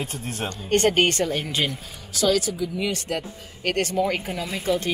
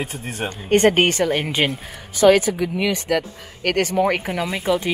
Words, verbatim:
It's a diesel. It's a diesel engine. So it's a good news that it is more economical to